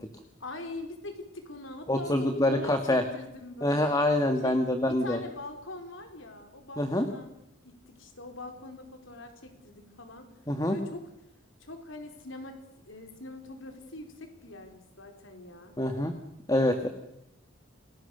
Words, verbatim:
Ay biz de gittik onu alıp Oturdukları kafe. Aynen ben de ben de. Bir tane balkon var ya, o balkona gittik işte, o balkonda fotoğraf çektirdik falan. Böyle çok çok hani sinema e, sinematografisi yüksek bir yermiş zaten ya. Hı hı. Evet.